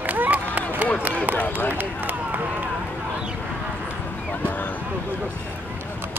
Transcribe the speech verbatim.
The boys do that, right?